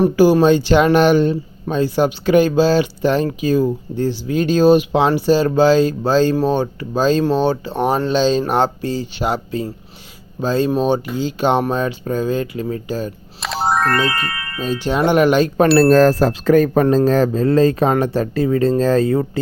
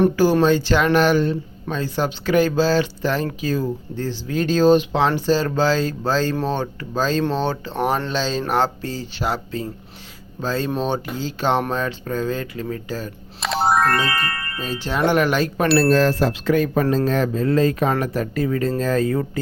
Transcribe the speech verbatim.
Welcome to my channel, my subscribers, thank you. This video sponsored by BuyMote. BuyMote online happy shopping. BuyMote e-commerce private limited. My channel like பண்ணுங்க, subscribe பண்ணுங்க, bell icon தட்டி விடுங்க. YouTube